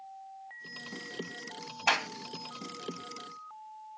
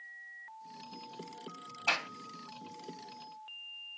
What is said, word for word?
(no speech)